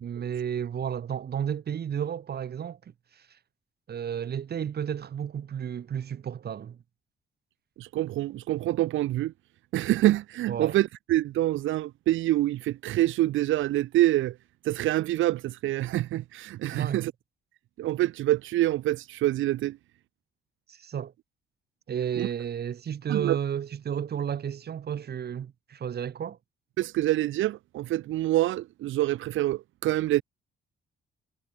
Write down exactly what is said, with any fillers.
Mais voilà, dans, dans des pays d'Europe, par exemple, euh, l'été, il peut être beaucoup plus, plus supportable. Je comprends, je comprends ton point de vue. En Voilà. fait, c'est dans un pays où il fait très chaud déjà l'été, euh, ça serait invivable, ça serait. Ouais, En fait, tu vas te tuer en fait si tu choisis l'été. c'est ça. Moi, Et si je te, si je te retourne la question, toi, tu, tu choisirais quoi? ce que j'allais dire, en fait, moi, j'aurais préféré quand même l'été.